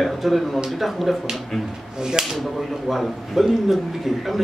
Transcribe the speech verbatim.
tëralinoon li tax mu def ko nag mooy gerte da koy jox wàll ba ñu nag liggéey am